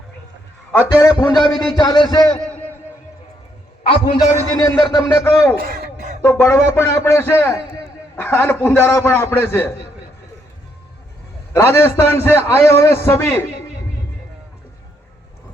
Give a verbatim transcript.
અત્યારે પૂંજા વિધિ ચાલે છે। આ પૂંજા વિધિ ની અંદર તમને કહું તો બળવા પણ આપણે છે અને પૂંજારા પણ આપણે છે। राजस्थान से आए हुए सभी